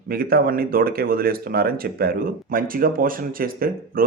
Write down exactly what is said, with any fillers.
మిగతావన్నీ దూడకే వదిలేస్తున్నారని చెప్పారు. మంచిగా పోషణ చేస్తే